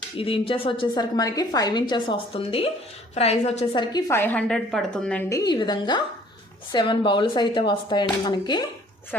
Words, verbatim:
ఇది ఇంచెస్ వచ్చేసరికి మనకి ఫైవ్ ఇంచెస్ వస్తుంది. ప్రైస్ వచ్చేసరికి ఫైవ్ హండ్రెడ్ పడుతుందండి. ఈ విధంగా సెవెన్ బౌల్స్ అయితే వస్తాయండి మనకి.